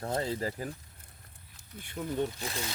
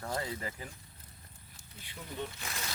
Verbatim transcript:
এই দেখেন কি সুন্দর পটল।